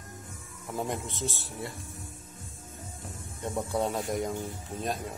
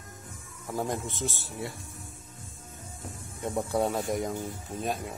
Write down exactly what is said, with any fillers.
ornamen khusus ya. Ya bakalan ada yang punya nih